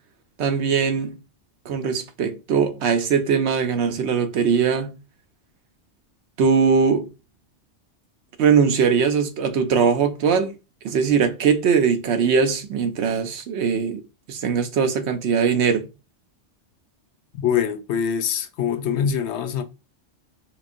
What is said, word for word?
También con respecto a este tema de ganarse la lotería, ¿tú renunciarías a, a tu trabajo actual? Es decir, ¿a qué te dedicarías mientras eh, pues tengas toda esta cantidad de dinero? Bueno, pues como tú mencionabas